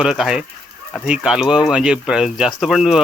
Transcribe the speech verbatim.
फरक आहे. आता ही कालवं म्हणजे जास्त पण